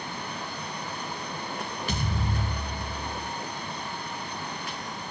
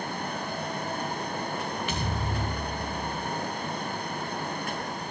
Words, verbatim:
(no speech)